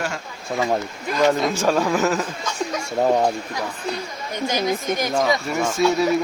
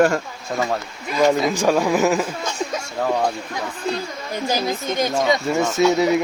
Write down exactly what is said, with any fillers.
Assalamualaikum. Waalaikumsalam. Assalamualaikum.